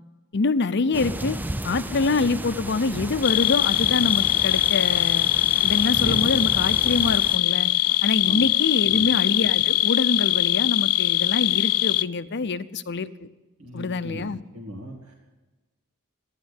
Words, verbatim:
இன்னும் நெறைய இருக்கு. ஆத்துலலாம் அள்ளி போட்டுருப்பாங்க. எது வருதோ அதுதான் நமக்கு கிடைச்ச இதெல்லாம் சொல்லும்போது நமக்கு ஆச்சரியமா இருக்கும்ல. ஆனா இன்னைக்கு எதுவுமே அழியாது. ஊடகங்கள் வழியா நமக்கு இதெல்லாம் இருக்கு அப்படிங்கிறத எடுத்து சொல்லியிருக்கு. அப்படிதான் இல்லையா? நிச்சயமா, நிச்சயமா.